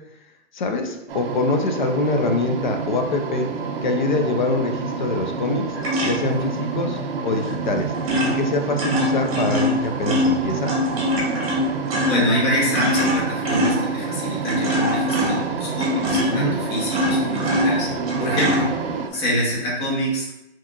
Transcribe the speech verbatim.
¿Sabes o conoces alguna herramienta o app que ayude a llevar un registro de los cómics, ya sean físicos o digitales, y que sea fácil de usar para alguien que apenas empieza? Bueno, hay varias apps y plataformas que te facilitan llevar un registro de tus cómics, tanto físicos como digitales. Por ejemplo, C L Z Comics,